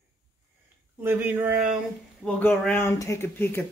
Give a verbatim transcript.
living room. We'll go around, take a peek at